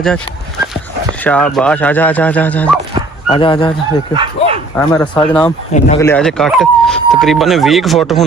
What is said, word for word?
शाबाश आजा आजा आजा आजा आजा आजा आजा देखो आ मेरा साजनाम इन्ना के लिया जे कट तकरीबन बीस फुट